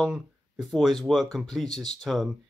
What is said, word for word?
long before his work completes its term